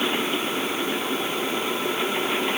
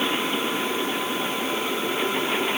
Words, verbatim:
(no speech)